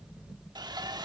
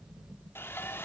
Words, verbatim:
(no speech)